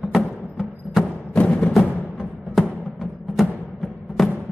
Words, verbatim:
(no speech)